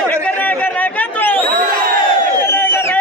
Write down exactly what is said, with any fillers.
జగన్ నాయకత్వం